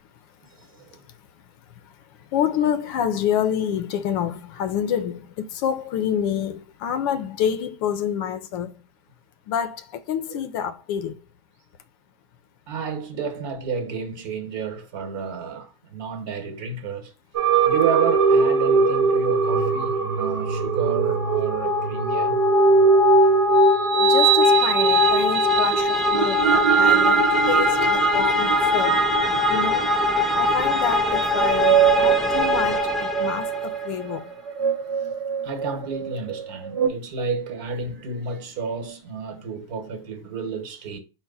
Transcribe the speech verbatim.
Oat milk has really taken off, hasn't it? It's so creamy. I'm a dairy person myself, but I can see the appeal. Ah, it's definitely a game changer for uh, non-dairy drinkers. Do you ever add anything to your coffee, uh, sugar or creamier? Just a spine, a tiny splash of milk. I like to taste the coffee itself. You know, I find that if I add too much, it masks the flavor. I completely understand. It's like adding too much sauce uh, to a perfectly grilled steak.